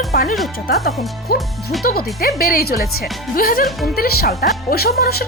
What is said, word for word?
পানির উচ্চতা তখন খুব দ্রুত গতিতে বেড়েই চলেছে। দুই হাজার উনত্রিশ সালটা ওইসব মানুষের